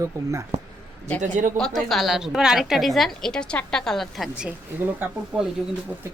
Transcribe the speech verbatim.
এরকম না, যেটা যেরকম কত কালার। এবার আরেকটা ডিজাইন, এটার চারটা কালার থাকছে। এগুলো কাপড় কোয়ালিটিও কিন্তু প্রত্যেক